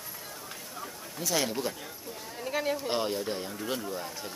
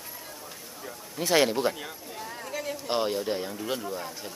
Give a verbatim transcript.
Ini saya nih bukan? Ini kan yang oh ya udah yang duluan duluan. Saya